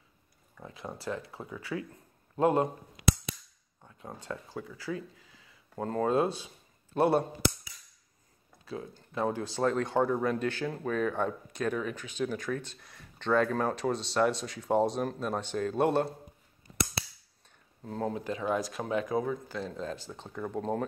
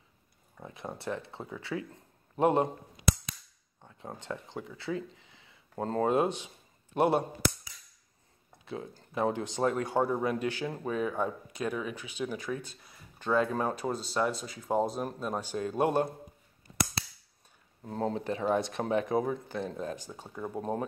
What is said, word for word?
Eye contact, click or treat. Lola. Eye contact, click or treat. One more of those. Lola. Good. Now we'll do a slightly harder rendition where I get her interested in the treats, drag them out towards the side so she follows them. Then I say Lola. The moment that her eyes come back over, then that's the clickerable moment.